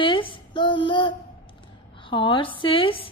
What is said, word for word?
is? Mama. Horse is?